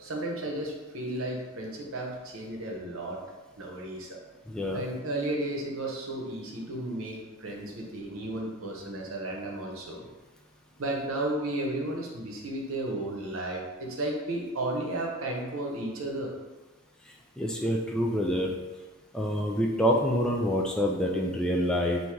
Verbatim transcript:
Sometimes I just feel like friendship have changed a lot nowadays. Yeah. In earlier days, it was so easy to make friends with any one person as a random also. But now we everyone is busy with their own life. It's like we only have time for each other. Yes, you are true, brother. Uh, we talk more on WhatsApp than in real life.